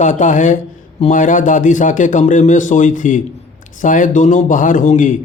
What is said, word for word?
आता है, मायरा दादी सा के कमरे में सोई थी। शायद दोनों बाहर होंगी।